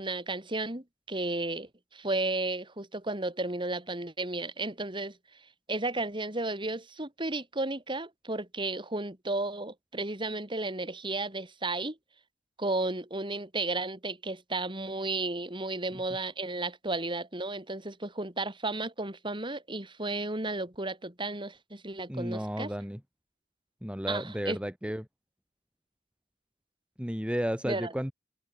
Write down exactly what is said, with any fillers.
una canción que fue justo cuando terminó la pandemia. Entonces, esa canción se volvió súper icónica porque juntó precisamente la energía de Psy con un integrante que está muy, muy de moda en la actualidad, ¿no? Entonces fue juntar fama con fama y fue una locura total. No sé si la No, conozcas. Dani, no la, Ah, de es verdad que ni idea. O sea, de yo verdad. cuando